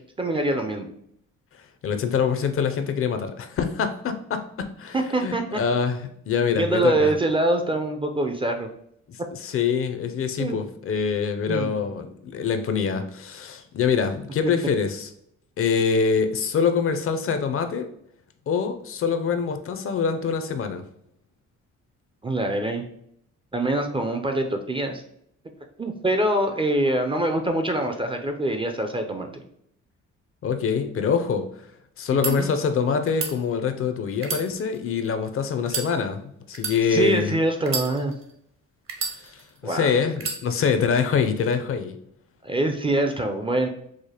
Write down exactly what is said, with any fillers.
Yo también haría lo mismo. El ochenta y nueve por ciento de la gente quiere matar. Ah, ya mira, me Viéndolo de toca. ese lado está un poco bizarro. Sí, es que sí, pues, eh, pero la impunidad. Ya mira, ¿qué prefieres? Eh, ¿solo comer salsa de tomate o solo comer mostaza durante una semana? La veré. Al menos con un par de tortillas. Pero eh, no me gusta mucho la mostaza, creo que diría salsa de tomate. Ok, pero ojo, solo comer salsa de tomate como el resto de tu vida parece y la mostaza una semana. Así Sí, es que, cierto. no sé, Wow. ¿eh? No sé, te la dejo ahí, te la dejo ahí. Es cierto. Bueno,